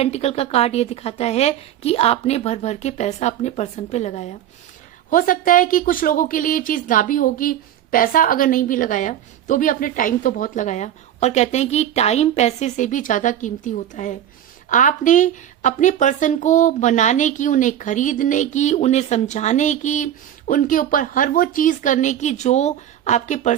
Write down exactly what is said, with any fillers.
Pentacle का card ये दिखाता है कि आपने भर भर के पैसा अपने पर्सन पे लगाया। हो सकता है कि कुछ लोगों के लिए ये चीज ना भी होगी, पैसा अगर नहीं भी लगाया तो भी अपने टाइम तो बहुत लगाया, और कहते हैं कि टाइम पैसे से भी ज्यादा कीमती होता है। आपने अपने पर्सन को बनाने की, उन्हें खरीदने की, उन्हें समझाने की, उनके ऊपर हर वो चीज करने की जो आपके पर्सन